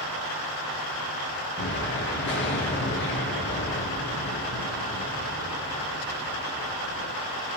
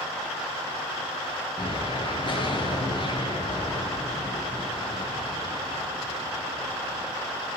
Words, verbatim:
(no speech)